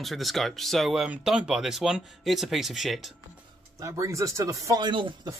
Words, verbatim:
through the scope. So um, don't buy this one. It's a piece of shit. That brings us to the final, the